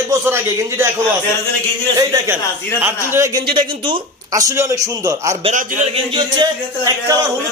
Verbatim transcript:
বছর আগে গেঞ্জিটা এখনো আছে এই দেখেন আর্জেন্টিনার গেঞ্জিটা কিন্তু আসলে অনেক সুন্দর আর ব্রাজিলের গেঞ্জি হচ্ছে এক কালার হলুদ